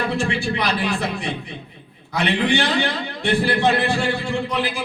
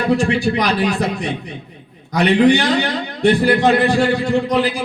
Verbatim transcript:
कुछ भी छिपा नहीं सकते। हालेलुया। तो इसलिए परमेश्वर के झूठ बोलने की